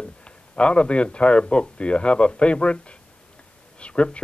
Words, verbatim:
Out of the entire book, do you have a favorite scripture?